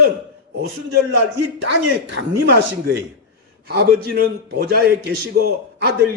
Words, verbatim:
오순절날 이 땅에 강림하신 거예요. 아버지는 보좌에 계시고 아들